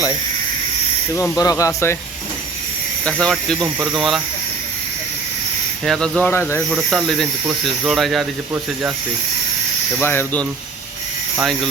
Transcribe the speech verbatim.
ते बंपर हो का असं आहे. कसं वाटतं बंपर तुम्हाला? हे आता जोडायचं आहे, थोडं चाललंय त्यांची प्रोसेस. जोडायच्या आधीची प्रोसेस जी असते ते बाहेर दोन अँगल